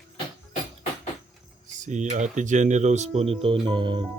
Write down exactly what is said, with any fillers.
Si Ate Jenny Rose po nito na